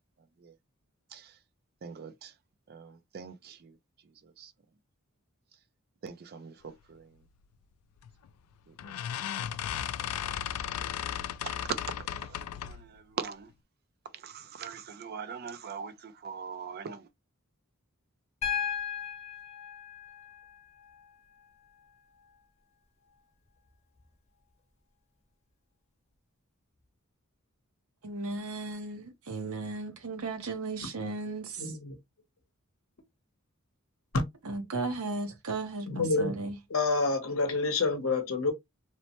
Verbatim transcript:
Um, yeah, thank God. Um, thank you, Jesus. Um, thank you, family, for praying. Sorry to do. I don't know if we are waiting for any. Amen. Amen. Congratulations. Uh, go ahead. Go ahead, Masari. Uh, congratulations, Brother Tolu.